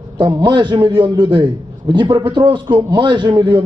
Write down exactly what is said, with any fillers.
Там майже мільйон людей. В Дніпропетровську майже мільйон